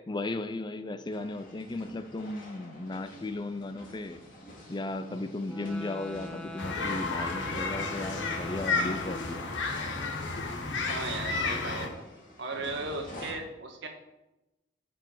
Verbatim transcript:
वही वही वही वैसे गाने होते हैं कि मतलब तुम नाच भी लो उन गानों पे, या कभी तुम जिम जाओ या कभी तुम ऐसे ही भागने चले जाओ तो यार बढ़िया रिलीफ होती है। हाँ यार ये तो है। और उसके उसके